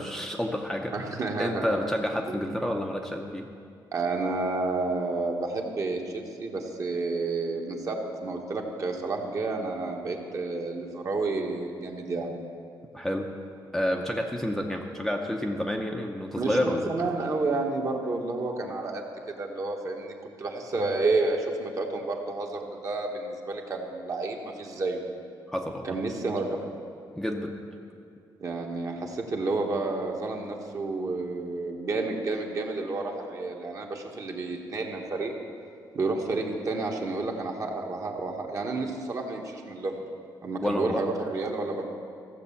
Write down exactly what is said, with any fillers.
مش الطف حاجه. انت بتشجع حد في انجلترا ولا مالكش قد فيه؟ انا بحب تشيلسي، بس من ساعه ما قلت لك صلاح جه انا بقيت ليفراوي جامد يعني. حلو. أه بتشجع تشيلسي من زمان يعني؟ كنت بتشجع تشيلسي من زمان يعني من وانت مش صغير من ولا؟ زمان قوي يعني، برضو اللي هو كان على قد كده، اللي هو فاهمني، كنت بحس ايه اشوف متعتهم. برضو هازارد ده بالنسبه لي كان لعيب ما فيش زيه، حصل كان والله. ميسي هازارد. جدا. يعني حسيت اللي هو بقى ظلم نفسه جامد جامد جامد، اللي هو راح الريال. يعني انا بشوف اللي بيتنقل من فريق بيروح فريق التاني عشان يقول لك انا هحقق وهحقق وهحقق. يعني انا نفسي صلاح ما يمشيش من لندن، اما كان وانا بيقول والله. هيروح الريال ولا